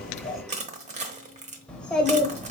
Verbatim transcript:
Ready.